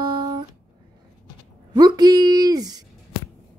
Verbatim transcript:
Rookies!